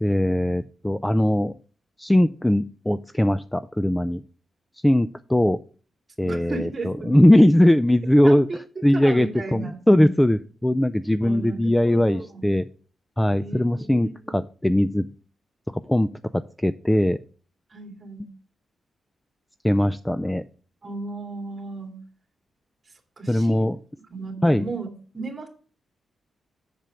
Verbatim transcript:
えーっと、あの、シンクをつけました、車に。シンクと、えーっと、水、水を吸い上げてこう、そうです、そうです。こうなんか自分で ディーアイワイ して、はい、それもシンク買って水とかポンプとかつけて、はいはい。つけましたね。ああ、そっか、それシンも、クか、ま、はい。もう、ねま